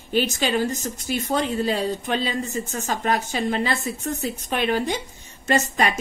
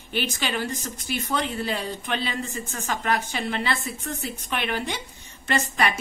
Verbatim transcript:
eight square வந்து sixty-four. இதுல twelve ல இருந்து six subtraction பண்ணா six, six square வந்து plus thirty.